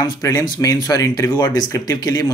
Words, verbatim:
prelims, mains और interview और descriptive के लिए